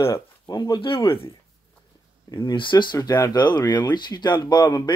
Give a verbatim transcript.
up. What am I going to do with you? And your sister's down at the other end. At least she's down at the bottom of the bed.